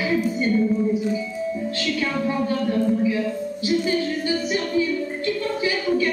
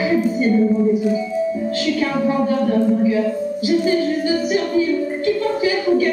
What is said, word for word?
Très difficile de demander tout. Je suis qu'un vendeur de hamburgers. J'essaie juste de survivre. Qu'est-ce qu'on fait, mon gars?